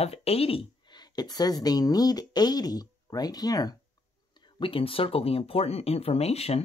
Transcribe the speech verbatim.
of eighty. It says they need eighty right here. We can circle the important information